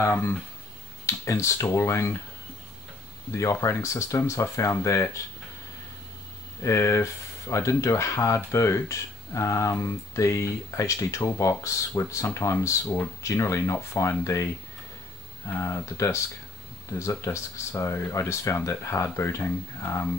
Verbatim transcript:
um, installing the operating system. So I found that if I didn't do a hard boot, um, the H D Toolbox would sometimes or generally not find the uh, the disk, the zip disk. So I just found that hard booting um,